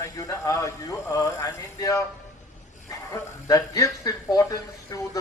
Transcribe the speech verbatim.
Uh, you, uh, and India that gives importance to the